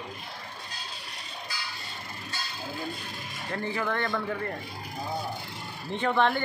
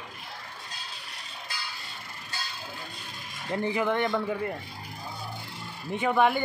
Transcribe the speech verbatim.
नीचे उतार बंद कर दिया, नीचे उतार ली।